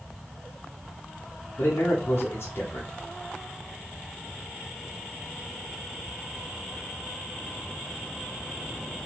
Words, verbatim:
But in Mariposa, it's different.